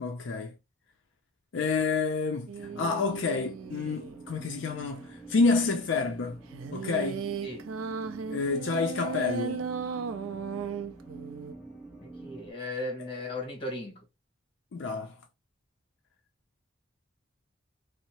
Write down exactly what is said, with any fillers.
Ok. Ehm, ah, ok. Mm, come che si chiamano? Phineas e Ferb. Ok? Sì, Eh, c'ha il cappello. e chi? Ehm, eh, Ornitorinco. Bravo.